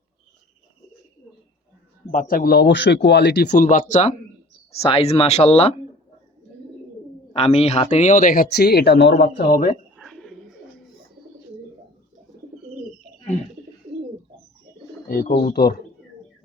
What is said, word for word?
বাচ্চাগুলো অবশ্যই quality full বাচ্চা, সাইজ মাশাল্লাহ। আমি হাতে নিয়েও দেখাচ্ছি, এটা নর বাচ্চা হবে। এই কবুতর